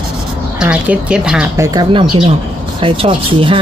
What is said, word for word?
หาเจ็ดเจ็ดหาไปกับน้ำพี่น้องใครชอบสี่ห้า